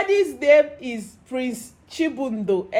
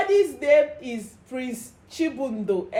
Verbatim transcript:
Daddy's name is Prince Chibundo.